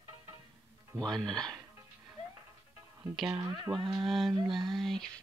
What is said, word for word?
One. Got one life.